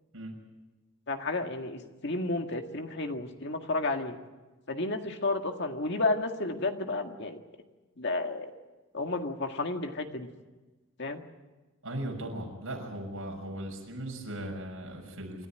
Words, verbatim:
مم. فاهم حاجه؟ يعني ستريم ممتع، ستريم حلو، وستريم اتفرج عليه. فدي الناس اشتهرت اصلا، ودي بقى الناس اللي بجد بقى يعني، ده هم بيبقوا فرحانين بالحته دي. فاهم؟ ايوه طبعا. لا هو هو الستريمرز في